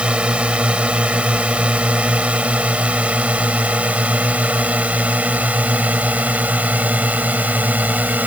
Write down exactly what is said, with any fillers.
(no speech)